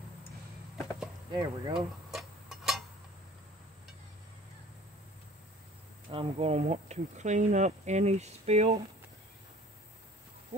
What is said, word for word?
There we go. I'm going to want to clean up any spill.